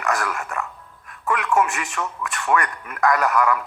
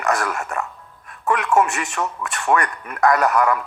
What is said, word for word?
من أجل الهضرة. كلكم جيتوا بتفويض من أعلى هرم